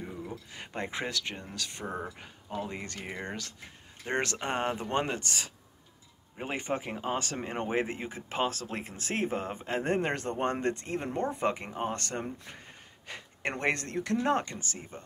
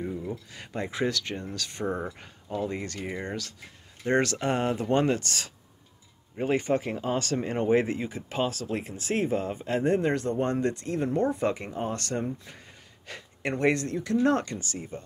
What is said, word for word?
by Christians for all these years. There's uh, the one that's really fucking awesome in a way that you could possibly conceive of, and then there's the one that's even more fucking awesome in ways that you cannot conceive of.